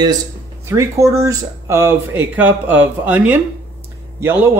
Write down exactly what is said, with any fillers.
is three quarters of a cup of onion, yellow